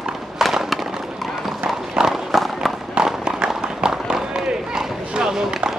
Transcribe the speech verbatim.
Hey.